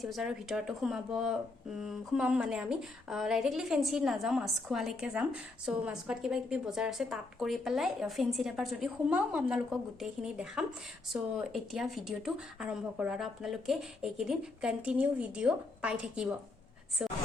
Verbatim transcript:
বজাৰৰ ভিতৰটো সোমাব সোমাম মানে আমি ডাইৰেক্টলি ফেন্সিত নাযাম মাছখোৱালৈকে যাম সো মাছখোৱাত কিবা কিবি বজাৰ আছে তাত কৰি পেলাই ফেন্সিত এবাৰ যদি সোমাম আপোনালোকক গোটেইখিনি দেখাম সো এতিয়া ভিডিওটো আৰম্ভ কৰোঁ আৰু আপোনালোকে এইকেইদিন কন্টিনিউ ভিডিও পাই থাকিব সো